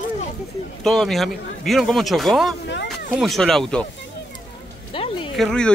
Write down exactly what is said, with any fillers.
Todos mis amigos. ¿Vieron cómo chocó? ¿Cómo hizo el auto? Dale. ¿Qué ruido